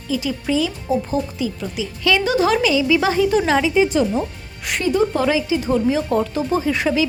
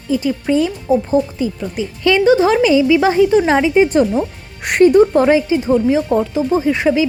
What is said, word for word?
এটি প্রেম ও ভক্তির প্রতীক। হিন্দু ধর্মে বিবাহিত নারীদের জন্য সিঁদুর পরা একটি ধর্মীয় কর্তব্য হিসেবে